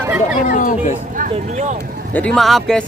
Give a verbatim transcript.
Jadi maaf guys.